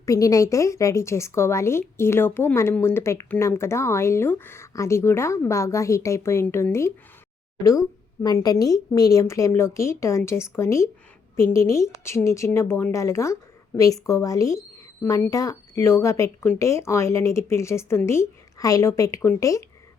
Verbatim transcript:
పిండినైతే ready చేసుకోవాలి. ఈలోపు మనం ముందు పెట్టుకున్నాం కదా ఆయిల్, అది కూడా బాగా హీట్ అయిపోయి ఉంటుంది. ఇప్పుడు మంటని మీడియం ఫ్లేమ్లోకి టర్న్ చేసుకొని పిండిని చిన్న చిన్న బోండాలుగా వేసుకోవాలి. మంట లోగా పెట్టుకుంటే ఆయిల్ అనేది పీల్చేస్తుంది, హైలో పెట్టుకుంటే